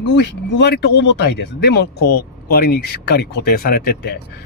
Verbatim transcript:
割と重たいです。でも、こう、割にしっかり固定されてて、